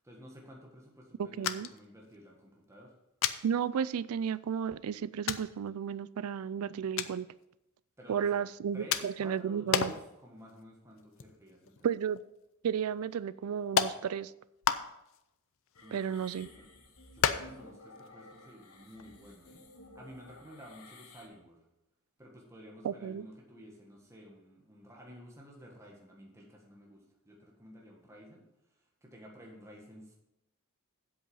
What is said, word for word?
Entonces no sé cuánto presupuesto Ok. tendrías como invertirle al computador. No, pues sí, tenía como ese presupuesto más o menos para invertirle igual Pero por dos, las tres, indicaciones de cuatro, mi dos, familia. como más o menos cuánto querrías Pues yo quería meterle como unos tres, pero no sé. Yo creo que conozco este puesto sería muy bueno, ¿eh? A mí me han recomendado mucho los Alienware, pero pues podríamos Ok. ver alguno que tuviese, no sé, un, un Ra- a mí me gustan los de Ryzen, a mí Intel casi no me gusta. Yo te recomendaría un Ryzen que tenga por ahí un Ryzen